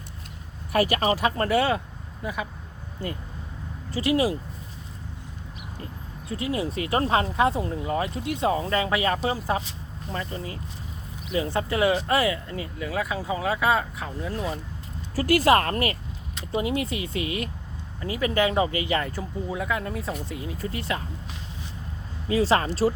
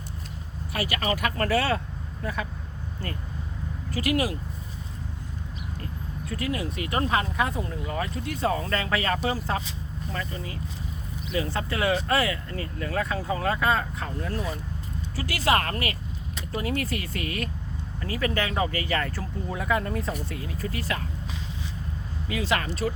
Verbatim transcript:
ใครจะเอาทักมาเด้อนะครับนี่ชุดที่หนึ่งชุดที่หนึ่งสีต้นพันค่าส่งหนึ่งร้อยชุดที่สองแดงพญาเพิ่มซับไม้ตัวนี้เหลืองซับเจริญเอ้ยอันนี้เหลืองระฆังทองแล้วก็ขาวเนื้อนวลชุดที่สามนี่ตัวนี้มีสี่สีอันนี้เป็นแดงดอกใหญ่ๆชมพูแล้วก็นั้นมีสองสีนี่ชุดที่สามมีอยู่สามชุด